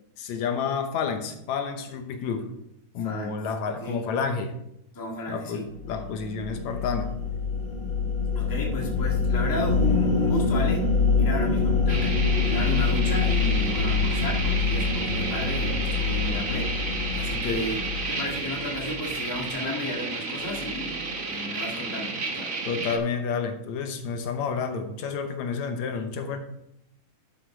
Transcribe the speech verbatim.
Se llama Phalanx, Phalanx Rugby Club, como, la, fa- como falange, Como la, falange, sí. po- la posición espartana. Ok, pues, pues la verdad, un, un gusto, Ale. Mira, ahora mismo tengo que dar una ducha y bueno, almorzar porque ya es un poquito tarde y estoy muy hambre. Así que me parece que en otra ocasión pues sigamos charlando ya de otras cosas y, y me vas contando. Totalmente, dale. Entonces, nos estamos hablando. Mucha suerte con eso de entreno, mucha fuerza.